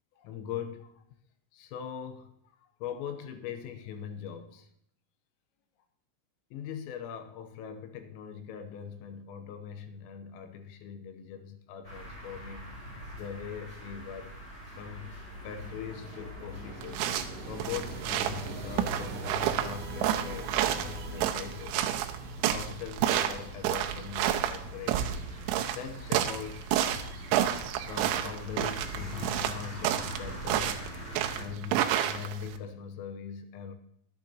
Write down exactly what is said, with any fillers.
I'm good. So, robots replacing human jobs. In this era of rapid technological advancement, automation and artificial intelligence are transforming the way we work from factories to offices. Robots are the mechanization, faster adoption and upgrades. Let's evolve from handling easy tasks like that and handling customer service and